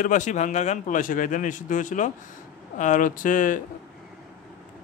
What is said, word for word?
বাঁশি ভাঙ্গার গান প্রলয় শেখাইতে নিষিদ্ধ হয়েছিল। আর হচ্ছে